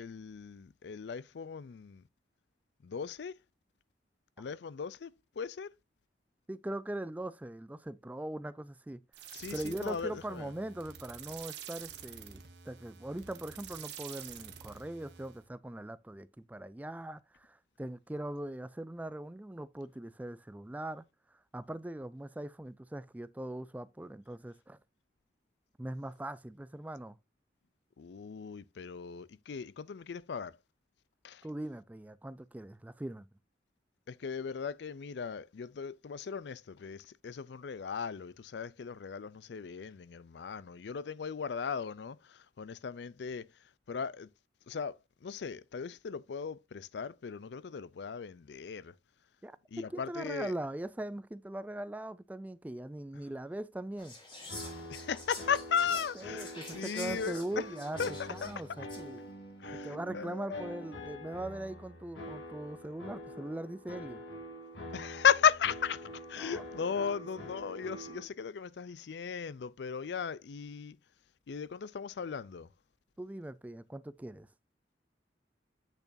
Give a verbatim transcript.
el, el iPhone doce. ¿El iPhone doce? ¿Puede ser? Sí, creo que era el doce, el doce Pro, una cosa así. Sí, Pero sí, yo no, lo quiero para el momento, o sea, para no estar este... O sea, que ahorita, por ejemplo, no puedo ver ni mis correos, tengo que estar con la laptop de aquí para allá. Te, quiero eh, hacer una reunión, no puedo utilizar el celular. Aparte, como es iPhone y tú sabes que yo todo uso Apple, entonces me es más fácil, pues, hermano. Uy, pero... ¿Y qué? ¿Y cuánto me quieres pagar? Tú dime, Peña, ¿cuánto quieres? La firma. Es que de verdad que, mira, yo te, te voy a ser honesto, que es- eso fue un regalo y tú sabes que los regalos no se venden, hermano. Yo lo tengo ahí guardado, ¿no? Honestamente, pero, ah, eh, o sea, no sé, tal vez sí te lo puedo prestar, pero no creo que te lo pueda vender. Ya, Y ¿y quién te lo ha aparte, regalado? Ya sabemos quién te lo ha regalado, pues también que ya ni, ni la ves también. Sí, que se está quedando sí, en Perú, ya pesado, o sea, que, que te va a reclamar por el, eh, me va a ver ahí con tu, con tu celular, tu celular dice Helio. no, no, no, yo, sé- yo sé que es lo que me estás diciendo, pero ya, ¿y, y de cuánto estamos hablando? Tú dime, Peña, ¿cuánto quieres?